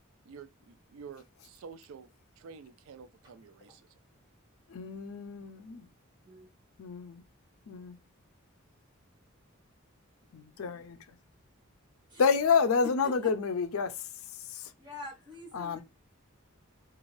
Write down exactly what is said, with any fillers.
your your social training can't overcome your racism. Mm-hmm. Mm-hmm. Very interesting. There you go. There's another good movie. Yes. Yeah, please. Um,